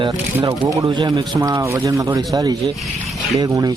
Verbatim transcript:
મિત્રો કોકડું છે મિક્સમાં વજનમાં થોડી સારી છે, બે ગુણી